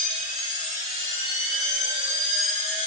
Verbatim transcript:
(no speech)